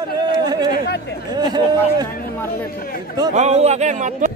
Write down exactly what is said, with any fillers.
मारले